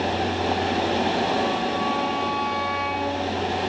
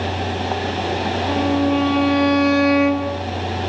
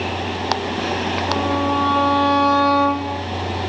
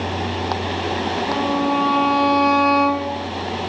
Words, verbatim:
(no speech)